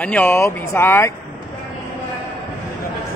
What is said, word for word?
男友比赛。